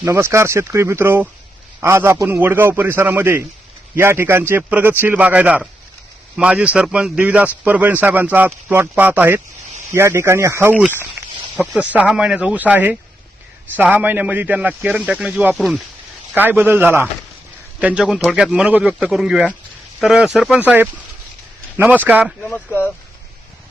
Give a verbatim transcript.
नमस्कार शेतकरी मित्रो, आज आपण वडगाव परिसरामध्ये या ठिकाणचे प्रगतशील बागायतदार माजी सरपंच देवीदास परभणी साहेबांचा प्लॉट पाहत आहेत। या ठिकाणी हा ऊस फक्त सहा महिन्याचा ऊस आहे। सहा महिन्यामध्ये त्यांना केरन टेक्नॉलॉजी वापरून काय बदल झाला त्यांच्याकडून थोडक्यात मनोगत व्यक्त करून घेऊया। तर सरपंच साहेब नमस्कार। नमस्कार।